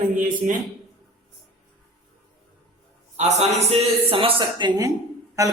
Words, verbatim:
ये इसमें आसानी से समझ सकते हैं।